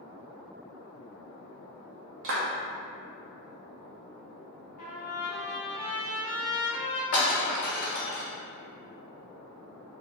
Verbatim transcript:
(no speech)